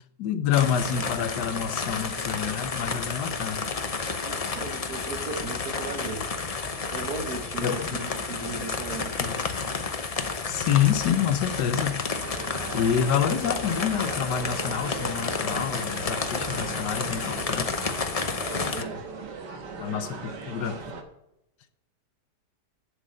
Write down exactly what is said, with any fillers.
de dramazinho para dar aquela emoção no filme, né? Mas é bem bacana. Sim, sim, com certeza. E valorizar também, né, o trabalho nacional, o cinema nacional, os artistas nacionais, é importante. A nossa cultura.